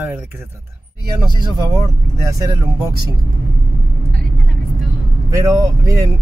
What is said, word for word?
A ver de qué se trata. Ella nos hizo favor de hacer el unboxing. Ahorita la ves tú. Pero miren,